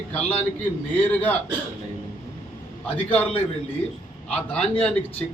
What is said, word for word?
కళ్ళానికి నేరుగా అధికారులే వెళ్ళి ఆ ధాన్యానికి చెక్